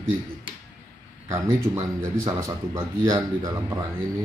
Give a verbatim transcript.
Gitu. Kami cuma menjadi salah satu bagian di dalam perang ini.